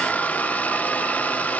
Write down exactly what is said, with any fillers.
(no speech)